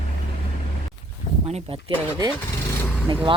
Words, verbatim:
மணி பத்து இருபது இன்னைக்கு வா